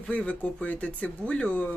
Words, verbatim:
Ви викопуєте цибулю,